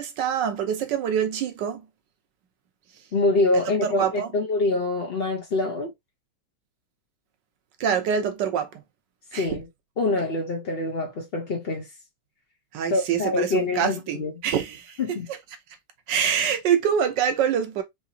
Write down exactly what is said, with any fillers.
estaban? Porque sé que murió el chico, el Murió, en doctor ese guapo. momento murió Mark Sloan. Claro, que era el doctor guapo. Sí, uno de los doctores guapos, porque pues Ay, todos sí, ese ahí parece un tienen casting. sentido. Es como acá con los